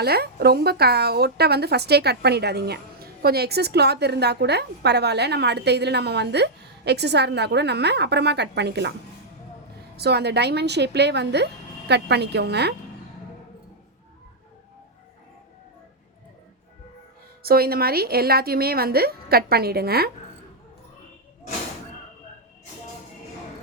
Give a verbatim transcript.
ரொம்ப க ஒட்டை வந்து ஃபஸ்ட்டே கட் பண்ணிடாதீங்க. கொஞ்சம் எக்ஸஸ் கிளாத் இருந்தால் கூட பரவாயில்ல, நம்ம அடுத்த இதில் நம்ம வந்து எக்ஸஸாக இருந்தால் கூட நம்ம அப்புறமா கட் பண்ணிக்கலாம். ஸோ அந்த டைமண்ட் ஷேப்லேயே வந்து கட் பண்ணிக்கோங்க. ஸோ இந்த மாதிரி எல்லாத்தையுமே வந்து கட் பண்ணிவிடுங்க.